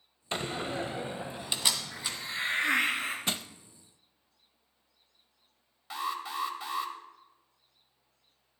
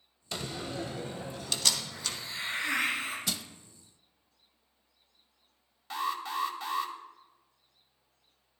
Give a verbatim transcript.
(no speech)